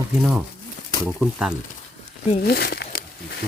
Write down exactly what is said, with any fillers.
พี่น้องถึงคุณตันนี่